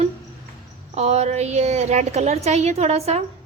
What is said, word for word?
और ये red colour चाहिए थोड़ा सा।